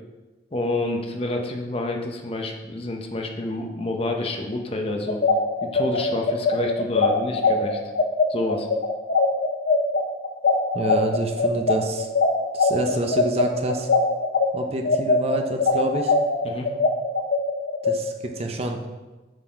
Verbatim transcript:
Und relative Wahrheiten zum Beispiel, sind zum Beispiel moralische Urteile, also die Todesstrafe ist gerecht oder nicht gerecht. Sowas. Ja, also ich finde, dass das Erste, was du gesagt hast, objektive Wahrheit, glaube ich, Mhm. das gibt's ja schon.